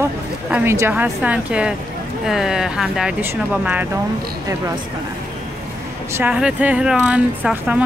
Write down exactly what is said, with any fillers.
همینجا هستن که همدردیشون رو با مردم ابراز کنن. شهر تهران ساختمان